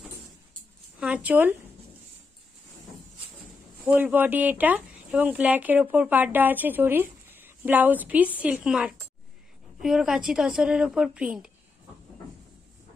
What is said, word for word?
আঁচল, whole body এটা, এবং ব্ল্যাকের ওপর পাড়টা আছে জরির। Blouse piece silk mark, pure কাঁচি তসরের ওপর প্রিন্ট।